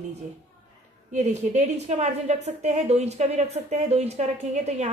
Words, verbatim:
लीजिए, ये देखिए डेढ़ इंच का मार्जिन रख सकते हैं, दो इंच का भी रख सकते हैं। दो इंच का रखेंगे तो यहाँ